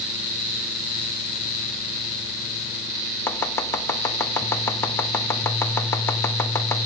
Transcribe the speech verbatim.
(no speech)